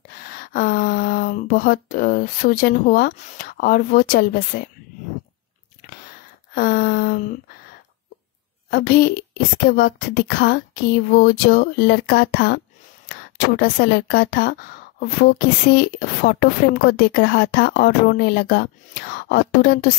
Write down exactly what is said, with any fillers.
आ, बहुत सूजन हुआ और वो चल बसे। आ, अभी इसके वक्त दिखा कि वो जो लड़का था, छोटा सा लड़का था, वो किसी फोटो फ्रेम को देख रहा था और रोने लगा और तुरंत उस